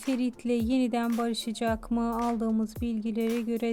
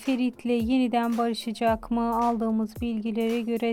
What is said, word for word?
Ferit'le yeniden barışacak mı? Aldığımız bilgilere göre